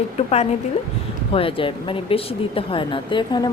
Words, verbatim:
একটু পানি দিলে হয়ে যায়, মানে বেশি দিতে হয় না। তো এখানে